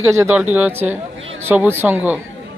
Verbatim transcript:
যে দলটি রয়েছে সবুজ সংঘ।